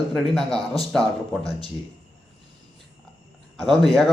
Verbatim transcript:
பின்னாடி நாங்கள் arrest order போட்டாச்சு. அதாவது ஏக